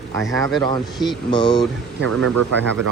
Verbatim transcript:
I have it on heat mode. Can't remember if I have it on